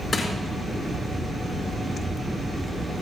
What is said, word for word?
(no speech)